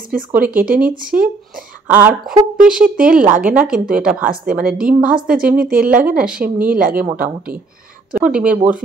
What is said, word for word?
Piece করে কেটে নিচ্ছি। আর খুব বেশি তেল লাগে না কিন্তু এটা ভাজতে, মানে ডিম ভাজতে যেমনি তেল লাগে না সেমনিই লাগে মোটামুটি। তো ডিমের বরফি